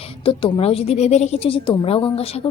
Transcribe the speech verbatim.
তো তোমরাও যদি ভেবে রেখেছো যে তোমরাও গঙ্গাসাগর